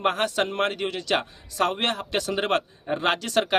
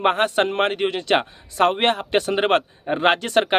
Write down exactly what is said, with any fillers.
महासन्मानित योजनेच्या सहाव्या हप्त्यासंदर्भात राज्य सरकार